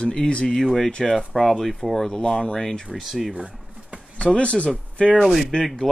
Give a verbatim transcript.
An easy U H F probably for the long range receiver. So this is a fairly big glove.